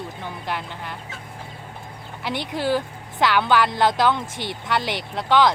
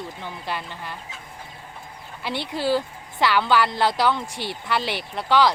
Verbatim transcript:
ดูดนมกันนะคะอันนี้คือสามวันเราต้องฉีดธาตุเหล็กแล้วก็